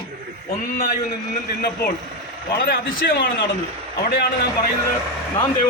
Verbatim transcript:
ഒന്നായി നിന്ന് നിന്നപ്പോൾ വളരെ അതിശയമാണ് നടന്നത്. അവിടെയാണ് ഞാൻ പറയുന്നത്, നാം